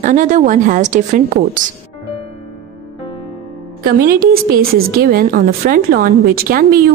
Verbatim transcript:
another one has different codes. Community space is given on the front lawn which can be used